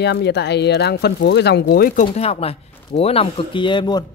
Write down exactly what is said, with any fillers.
Em hiện tại đang phân phối cái dòng gối công thái học này. Gối nằm cực kỳ êm luôn.